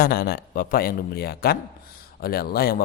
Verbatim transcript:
Anak-anak Bapak yang dimuliakan oleh Allah, yang